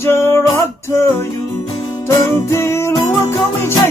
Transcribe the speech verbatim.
จะรักเธออยู่ทั้งที่รู้ว่าเขาไม่ใช่